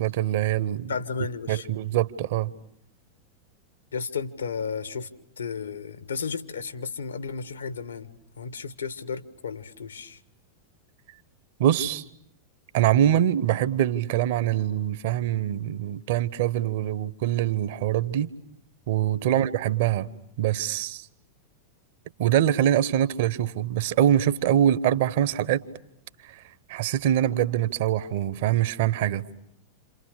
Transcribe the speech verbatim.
الحاجات اللي هي ال- بتاعت زمان يا باشا. ماشي بالظبط اه. يا اسطى انت شفت، انت اصلا شفت عشان بس من قبل ما تشوف حاجات زمان، هو انت شفت يا اسطى دارك ولا ما شفتوش؟ بص انا عموما بحب الكلام عن الفهم تايم ترافل وكل الحوارات دي، وطول عمري بحبها. بس وده اللي خلاني اصلا ادخل اشوفه. بس اول ما شفت اول اربع خمس حلقات حسيت ان انا بجد متسوح وفاهم مش فاهم حاجه.